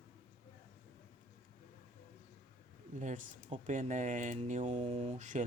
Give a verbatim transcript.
Let's open a new shell.